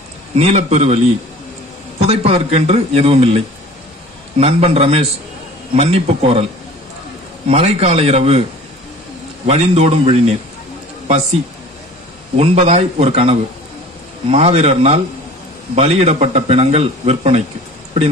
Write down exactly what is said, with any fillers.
நீலப்பெருவழி, புதைப்பதற்கென்று எதுவும் இல்லை. நண்பன் ரமேஷ், மன்னிப்பு கோரல். மழைக்கால இரவு, வழிந்தோடும் விழிநீர். பசி, உண்பதாய் ஒரு கனவு. மாவீரர் நாள், பலியிடப்பட்ட பிணங்கள் விற்பனைக்கு.